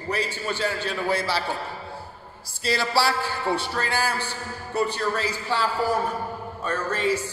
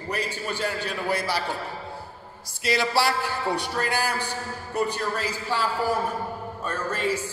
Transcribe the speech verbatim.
Way too much energy on the way back up. Scale it back, go straight arms, go to your raised platform or your raised